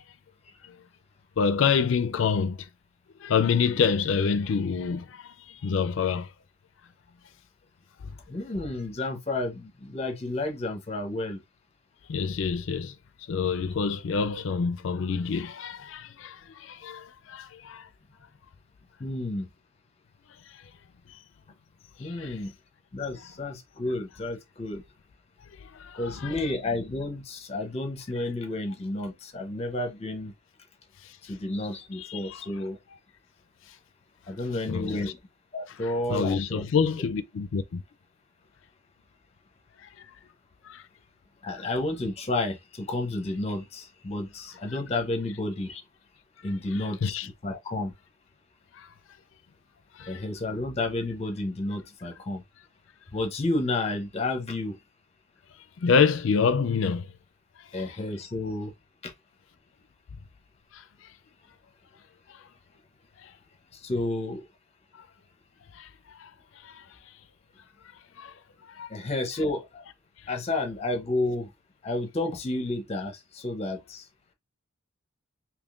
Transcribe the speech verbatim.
But I can't even count how many times I went to Zamfara. Hmm, Zamfara, like you like Zamfara well. Yes, yes, yes. So because we have some family there. Hmm, hmm. That's that's good. That's good. Cause me, I don't, I don't know anywhere in the north. I've never been to the north before, so I don't know No, anywhere it's, at all. no, I it's don't. supposed to be good. I, I want to try to come to the north, but I don't have anybody in the north It's, if I come. Ehen, so I don't have anybody in the north if I come. But you now, I have you. yes, you have me now. Ehen, so so ehen, so Hassan, I go. I will talk to you later so that